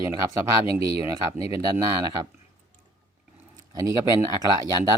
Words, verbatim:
อยู่นะครับสภาพยังดีอยู่นะครับนี่เป็นด้านหน้านะครับอันนี้ก็เป็นอักขระยันด้าน